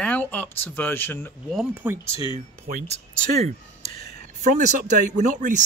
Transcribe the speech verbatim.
now up to version one point two point two. From this update, we're not really